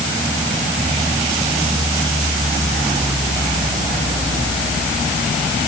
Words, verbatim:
(no speech)